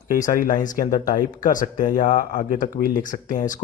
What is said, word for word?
कई सारी लाइंस के अंदर टाइप कर सकते हैं या आगे तक भी लिख सकते हैं इसको।